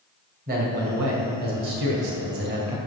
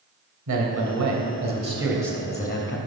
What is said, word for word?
then it went away, as mysterious things had happened.